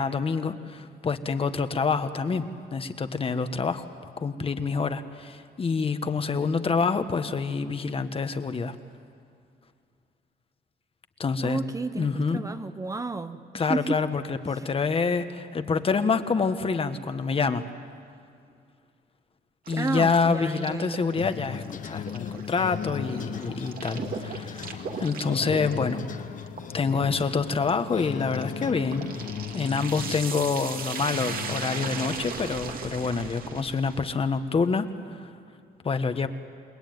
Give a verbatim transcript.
domingo, pues tengo otro trabajo también. Necesito tener dos trabajos, cumplir mis horas. Y como segundo trabajo, pues soy vigilante de seguridad. Entonces, ok, tienes uh-huh. trabajo, wow. Claro, claro, porque el portero es el portero es más como un freelance cuando me llaman. Y ah, ya okay, vigilante okay. de seguridad ya es con el contrato y, y tal. Entonces, bueno, tengo esos dos trabajos y la verdad es que bien. En ambos tengo lo malo, horario de noche, pero, pero bueno, yo como soy una persona nocturna, pues lo llevo.